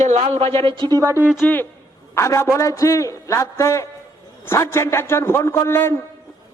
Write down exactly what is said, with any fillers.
যে লালবাজারে চিঠি পাঠিয়েছি, আমরা বলেছি রাত্রে সার্জেন্ট একজন ফোন করলেন,